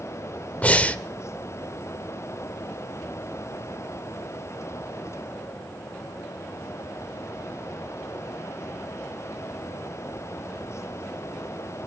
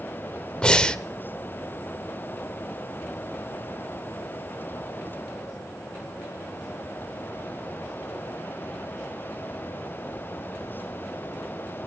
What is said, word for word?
(no speech)